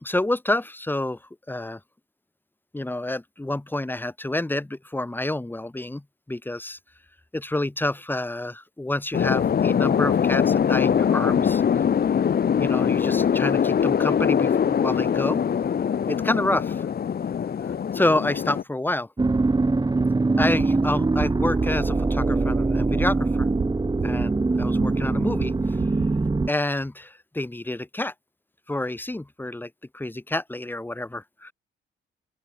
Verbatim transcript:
So it was tough. So uh, you know, at one point I had to end it for my own well-being because it's really tough uh, once you have a number of cats that die in your arms. You know, you're just trying to keep them company before, while they go. It's kind of rough. So I stopped for a while. I I'll, I work as a photographer and videographer, and I was working on a movie, and they needed a cat for a scene for like the crazy cat lady or whatever.